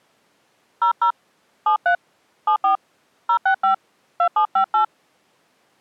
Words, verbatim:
(no speech)